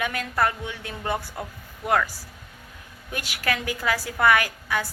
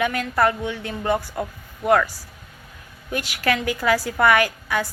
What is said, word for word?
fundamental building blocks of words, which can be classified as